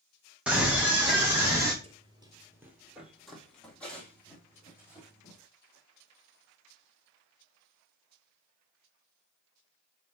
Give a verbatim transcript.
(no speech)